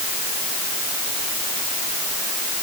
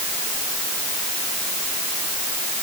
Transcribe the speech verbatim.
(no speech)